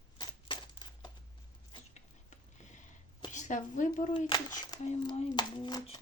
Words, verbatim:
Після вибору, який чекає майбутнє.